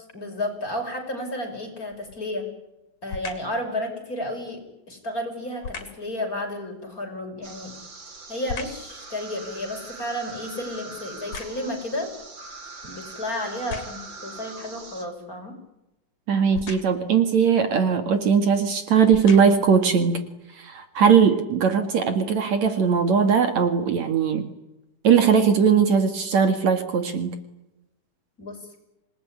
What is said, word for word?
بالظبط، او حتى مثلا ايه كتسلية. آه يعني اعرف بنات كتير قوي اشتغلوا فيها كتسلية بعد التخرج يعني. هي مش كارير، هي بس فعلا ايه سلم، زي سلمة كده بتطلعي عليها عشان توصلي لحاجة وخلاص، فاهمة؟ فهماكي. طب انتي آه، قلتي انتي عايزة تشتغلي في اللايف كوتشنج، هل جربتي قبل كده حاجة في الموضوع ده؟ او يعني ايه اللي خلاكي تقولي ان انتي عايزة تشتغلي في لايف كوتشنج؟ بصي،